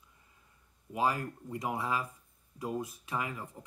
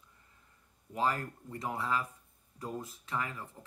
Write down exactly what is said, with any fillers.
Why we don't have those kind of